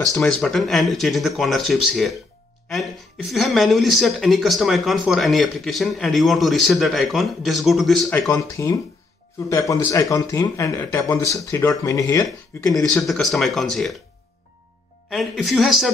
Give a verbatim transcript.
customize button and changing the corner shapes here. And if you have manually set any custom icon for any application and you want to reset that icon, just go to this icon theme. If you tap on this icon theme and tap on this three dot menu here, you can reset the custom icons here. And if you have set